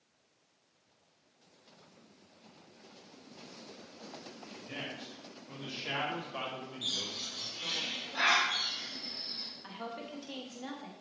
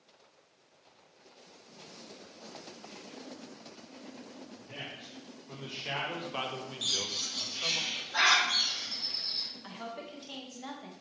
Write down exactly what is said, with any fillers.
Next, when the shadows by the windows. I hope it contains nothing.